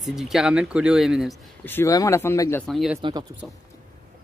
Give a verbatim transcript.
C'est du caramel collé au M and M's. Je suis vraiment à la fin de ma glace, hein. Il reste encore tout ça.